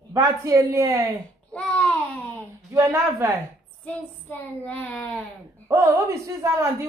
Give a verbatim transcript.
Batielien. Play. You are never. Switzerland. Oh, what is Switzerland?